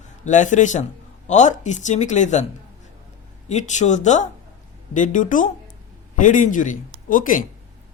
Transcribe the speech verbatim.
laceration or ischemic lesion. It shows the death due to head injury. Okay.